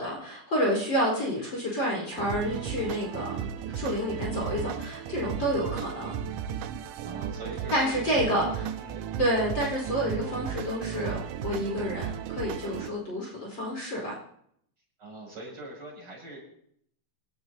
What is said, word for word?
的，或者需要自己出去转一圈儿，去那个树林里面走一走，这种都有可能。但是这个，对，但是所有这个方式都是我一个人可以就是说独处的方式吧。啊，所以就是说你还是